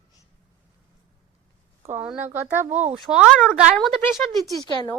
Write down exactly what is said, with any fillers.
কও না কথা বউ, সর, ওর গায়ের মধ্যে প্রেসার দিচ্ছিস কেন?